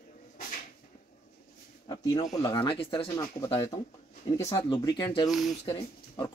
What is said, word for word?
अब तीनों को लगाना किस तरह से मैं आपको बता देता हूँ। इनके साथ लुब्रिकेंट जरूर यूज़ करें और